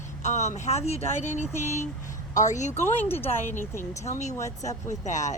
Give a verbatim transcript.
Um, have you dyed anything? Are you going to dye anything? Tell me what's up with that.